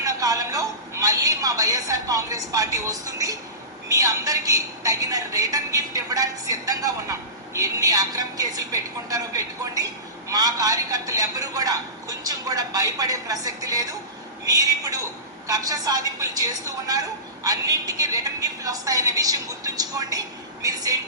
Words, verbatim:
కాలంలో మళ్ళీ మా వైఎస్ఆర్ కాంగ్రెస్ పార్టీ వస్తుంది. మీ అందరికి తగిన రిటర్న్ గిఫ్ట్ ఇవ్వడానికి సిద్ధంగా ఉన్నాం. ఎన్ని అక్రమ కేసులు పెట్టుకుంటారో పెట్టుకోండి. మా కార్యకర్తలు ఎవరు కూడా కొంచెం కూడా భయపడే ప్రసక్తి లేదు. మీరిప్పుడు కక్ష సాధింపులు చేస్తూ ఉన్నారు. అన్నింటికి రిటర్న్ గిఫ్ట్లు వస్తాయనే విషయం గుర్తుంచుకోండి. మీరు